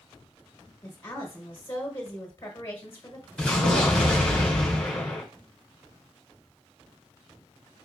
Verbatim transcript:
Miss Allison was so busy with preparations for the